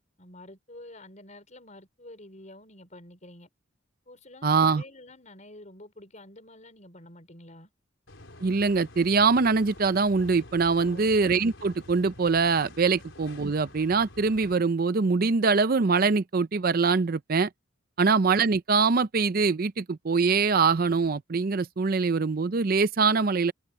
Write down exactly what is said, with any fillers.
அ மருத்துவ அந்த நேரத்தில மருத்துவ ரீதியாவும் நீங்க பண்ணிக்கிறீங்க. ஒரு சிலவங்க ஆ. மழையிலலாம் நனையிறது ரொம்ப பிடிக்கும். அந்த மாரிலாம் நீங்க பண்ண மாட்டீங்களா? இல்லங்க. தெரியாம நனஞ்சுட்டா தான் உண்டு. இப்ப நான் வந்து ஓ! ரெயின் கோட் கொண்டு போல வேலைக்கு போம்போது அப்டின்னா, திரும்பி வரும்போது முடிந்த அளவு மழை நிக்க ஒட்டி வரலான்னு இருப்பேன். ஆனா மழை நிக்காம பெய்யுது, வீட்டுக்கு போயே ஆகணும் அப்டிங்கிற சூழ்நிலை வரும்போது, லேசான மழையில